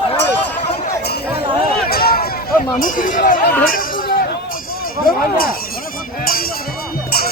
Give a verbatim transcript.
মানুষ